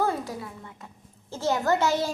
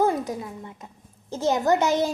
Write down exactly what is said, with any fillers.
ఉంటుందన్నమాట. ఇది ఎవరు డై